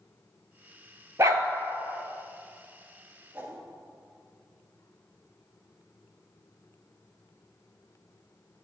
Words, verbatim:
(no speech)